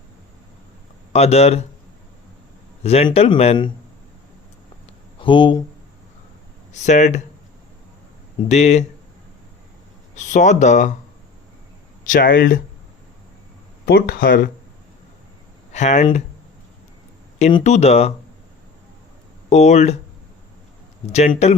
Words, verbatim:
other gentlemen who said they saw the child put her hand into the old gentleman's